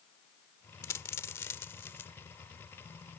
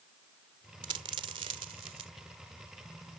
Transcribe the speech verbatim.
(no speech)